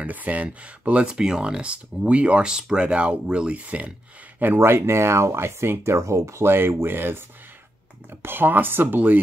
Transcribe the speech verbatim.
to Finn, but let's be honest, we are spread out really thin. And right now, I think their whole play with possibly